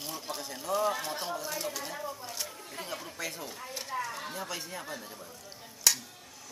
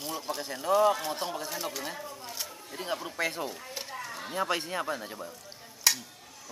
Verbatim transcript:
Ngulek pakai sendok, motong pakai sendok ya. Jadi nggak perlu peso. Ini apa isinya apa? Nah, coba.